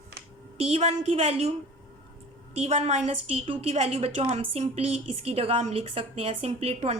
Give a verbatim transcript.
T one की value, T one minus T to की value बच्चों हम सिंपली इसकी जगह हम लिख सकते हैं सिंपली ट्वेंटी